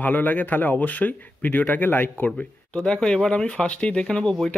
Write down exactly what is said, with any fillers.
ভালো লাগে তাহলে অবশ্যই ভিডিওটাকে লাইক করবে। তো দেখো এবার আমি ফার্স্টেই দেখে নেবো বইটা